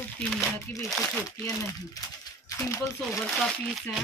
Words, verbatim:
कुर्ती नहीं है कि बिल्कुल छोटी है, नहीं, सिंपल सोबर का पीस है।